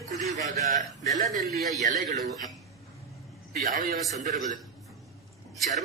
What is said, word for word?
ಕುದಿಯುವಾಗ ನೆಲನೆಲ್ಲಿಯ ಎಲೆಗಳು ಯಾವ ಯಾವ ಸಂದರ್ಭದಲ್ಲಿ ಚರ್ಮ